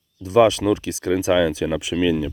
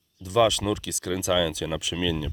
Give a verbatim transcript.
dwa sznurki, skręcając je naprzemiennie